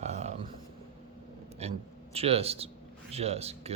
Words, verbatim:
um, and just, just good.